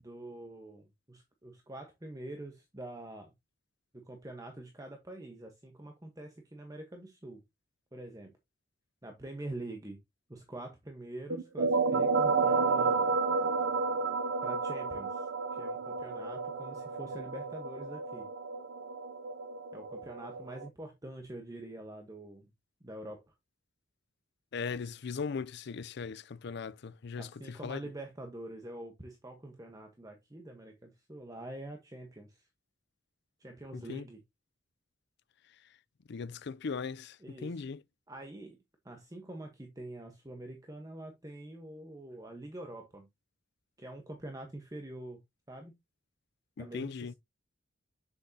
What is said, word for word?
do, os, os quatro primeiros da, do campeonato de cada país, assim como acontece aqui na América do Sul, por exemplo. Na Premier League, os quatro primeiros classificam para a Champions, que é um campeonato como se fosse a Libertadores daqui. É o campeonato mais importante, eu diria, lá do, da Europa. É, eles visam muito esse, esse, esse campeonato. Já escutei Assim como a falar. Libertadores é o principal campeonato daqui, da América do Sul, lá é a Champions. Champions Entendi. League. Liga dos Campeões. Isso. Entendi. Aí, assim como aqui tem a Sul-Americana, lá tem o, a Liga Europa, que é um campeonato inferior, sabe? Também não Entendi. se-